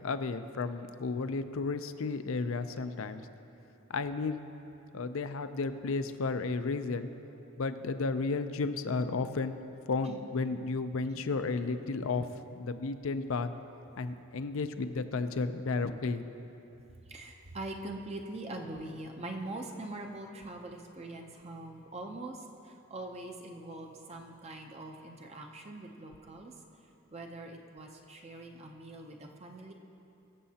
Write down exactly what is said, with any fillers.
away from overly touristy areas sometimes. I mean, uh, they have their place for a reason, but the real gems are often found when you venture a little off the beaten path and engage with the culture directly. I completely agree. My most memorable travel experience have almost always involved some kind of interaction with locals, whether it was sharing a meal with a family